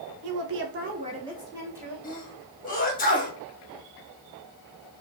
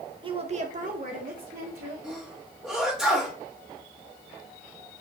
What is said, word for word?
It will be a byword amidst men through